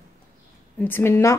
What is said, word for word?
نتمنى